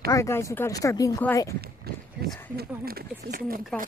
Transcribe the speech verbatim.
Alright guys, we gotta start being quiet because we don't want him if he's in the garage.